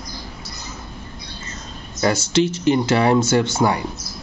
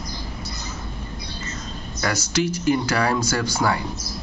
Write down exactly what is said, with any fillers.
A Stitch in Time Saves Nine.